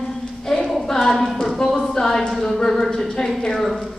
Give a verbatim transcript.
able-bodied for both sides of the river to take care of